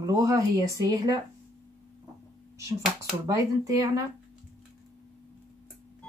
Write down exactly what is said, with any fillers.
عملوها، هي سهله باش نفقصوا البيض نتاعنا.